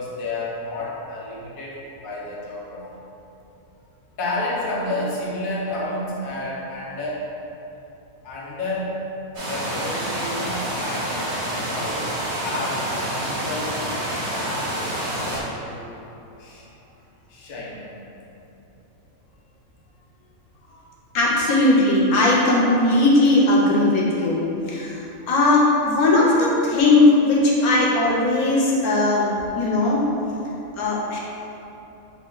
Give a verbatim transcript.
because they are not uh, limited by the geography. Talent from the similar towns and under under represented have equal chance to sh- shine. Absolutely, I completely agree with you. Uh, One of the thing which I always, uh, you know, uh,